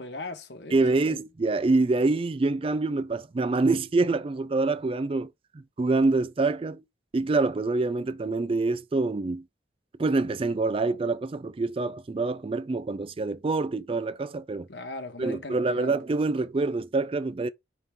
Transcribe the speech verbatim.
Juegazo, ¿eh? Qué bestia. Y de ahí yo en cambio me, me amanecí en la computadora jugando, jugando StarCraft. Y claro, pues obviamente también de esto, pues me empecé a engordar y toda la cosa, porque yo estaba acostumbrado a comer como cuando hacía deporte y toda la cosa, pero, claro, bueno, pero la verdad, qué buen recuerdo. StarCraft me parece